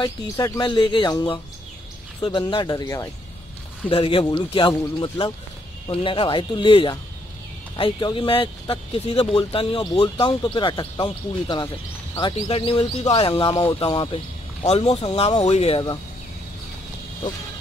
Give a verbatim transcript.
भाई T shirt मैं लेके जाऊंगा, तो बंदा डर गया भाई, डर गया बोलूँ क्या बोलूँ, मतलब उन्होंने कहा भाई तू ले जा भाई, क्योंकि मैं तक किसी से बोलता नहीं, और बोलता हूँ तो फिर अटकता हूँ पूरी तरह से। अगर टी शर्ट नहीं मिलती तो आज हंगामा होता वहाँ पे, ऑलमोस्ट हंगामा हो ही गया था। तो